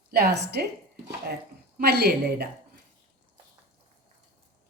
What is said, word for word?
Last മല്ലിയില ഇടാം.